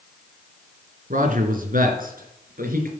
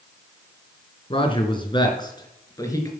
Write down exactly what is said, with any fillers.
Roger was vexed, but he